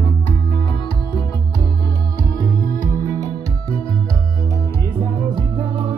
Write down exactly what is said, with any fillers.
(no speech)